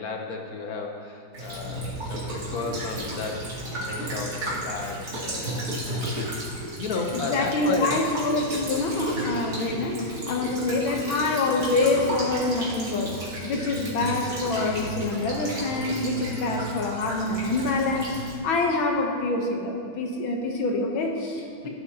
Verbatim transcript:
Glad that you have uh, you know recovered from that kind of bad uh, experience. You know, uh, that's Exactly. why. Why? Because you know, uh, Brandon, I want to say that I always follow my control, which is bad for insulin resistance, which is bad for hormone imbalance. I have a P O C, uh, P C, uh, P C O D. Okay,